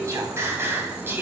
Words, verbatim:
(no speech)